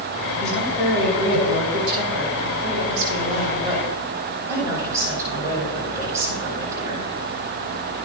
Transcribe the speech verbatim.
He's not very agreeable or good-tempered. He must be lying, but I know you've sent him away with the police, my dear."